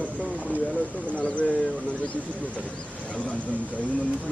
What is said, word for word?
నలభై నలభై క్యూసెక్లు ఉంటుంది. ఐదు వందల నుంచి